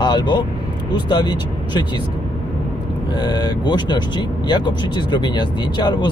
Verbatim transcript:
albo ustawić przycisk głośności jako przycisk robienia zdjęcia albo